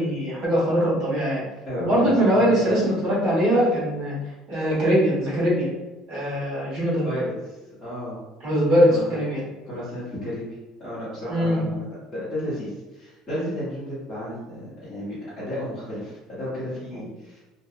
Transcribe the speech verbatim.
حاجه خارقه للطبيعه يعني. ايوه وبرضك من اوائل السلاسل اللي اتفرجت عليها كان كاريبيان، ذا كاريبيان، جوني ديب. بايرتس اه. ذا بيرتس اوف اه كاريبيان. قراصنة الكاريبي. اه لا بصراحة ده, ده لذيذ. ده لذيذ لأن جون ديب عامل آه، يعني بي- أداؤه مختلف، أداؤه كده فيه